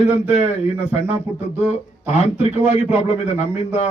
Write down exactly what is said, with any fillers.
ಇದಂತೆ ಇನ್ನು ಸಣ್ಣ ಪುಟ್ಟದ್ದು ತಾಂತ್ರಿಕವಾಗಿ ಪ್ರಾಬ್ಲಮ್ ಇದೆ ನಮ್ಮಿಂದ